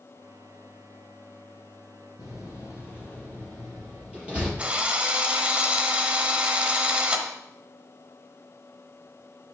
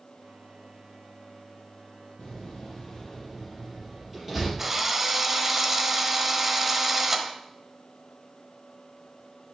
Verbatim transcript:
(no speech)